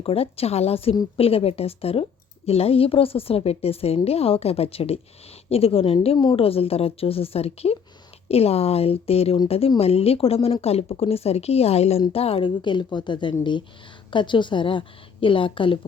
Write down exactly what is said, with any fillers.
కూడా చాలా సింపుల్గా పెట్టేస్తారు. ఇలా ఈ ప్రాసెస్లో పెట్టేసేయండి ఆవకాయ పచ్చడి. ఇదిగోనండి మూడు రోజుల తర్వాత చూసేసరికి ఇలా ఆయిల్ తేరి ఉంటుంది. మళ్ళీ కూడా మనం కలుపుకునేసరికి ఈ ఆయిల్ అంతా అడుగుకి వెళ్ళిపోతుందండి. చూసారా ఇలా కలుపు